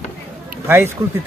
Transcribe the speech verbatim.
high school